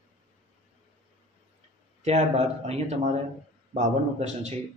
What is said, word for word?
ત્યારબાદ અહીંયા તમારે બાવનમો પ્રશ્ન છે,